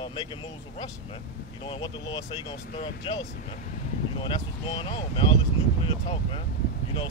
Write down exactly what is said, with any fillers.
uh, making moves with Russia, man. You know, and what the Lord say, you're going to stir up jealousy, man. You know, and that's what's going on, man. All this nuclear talk, man.